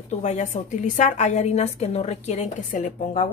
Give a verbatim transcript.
tú vayas a utilizar. Hay harinas que no requieren que se le ponga